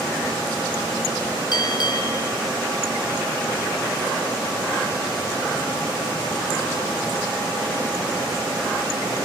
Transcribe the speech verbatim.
(no speech)